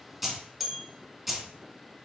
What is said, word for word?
(no speech)